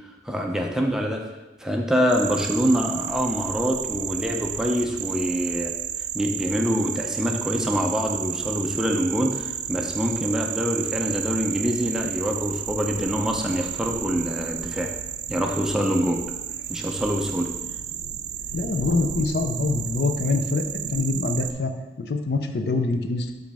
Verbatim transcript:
آه، بيعتمدوا على ده. فانت برشلونة اه مهارات ولعب كويس وبيعملوا تقسيمات كويسة مع بعض ويوصلوا بسهولة للجون، بس ممكن بقى في دوري فعلا زي الدوري الانجليزي لا يواجهوا صعوبة جدا انهم اصلا يخترقوا الدفاع، يعرفوا يوصلوا للجون، مش هيوصلوا بسهولة. لا الجون فيه صعب قوي، اللي هو كمان فرق التانية دي عندها دفاع. وشفت ماتش في الدوري الانجليزي